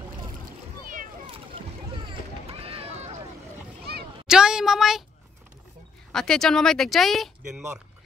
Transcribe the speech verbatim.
Chơi mama. Ở thế John mama được chơi? Denmark.